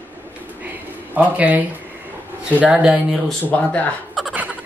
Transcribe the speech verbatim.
Oke. Okay. Sudah ada, ini rusuh banget ya.